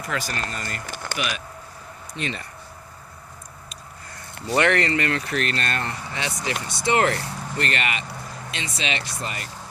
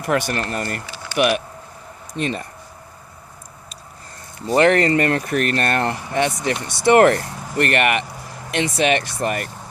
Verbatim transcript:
person don't know me, but, you know. Malaria and mimicry now, that's a different story. We got insects like